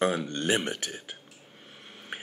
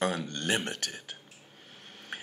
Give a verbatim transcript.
unlimited.